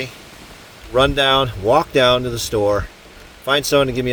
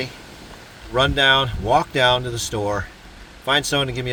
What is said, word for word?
run down, walk down to the store, find someone to give me